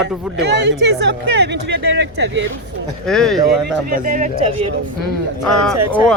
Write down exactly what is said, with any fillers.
Atuvudde wano. It is okay, ebintu bya director byerufu. Eh, ebintu bya director byerufu.